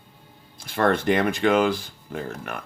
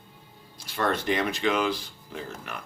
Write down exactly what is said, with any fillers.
as far as damage goes, they're not